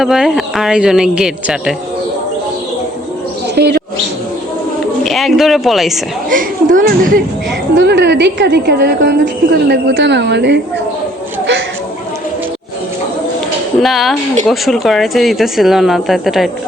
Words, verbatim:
আরেকজনে গেট চাটে এক দৌড়ে পলাইছে দুটোরে দেখা দেখা যাবে কোন কোন গোটা না আমারে না গোসল করাইতে দিতেছিল না তাই তো টাইট